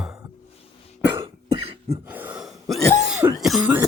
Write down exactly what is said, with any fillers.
(no speech)